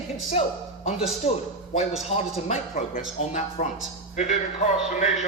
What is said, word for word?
himself understood why it was harder to make progress on that front. It didn't cost the nation